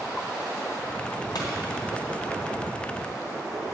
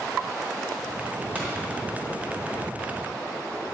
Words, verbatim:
(no speech)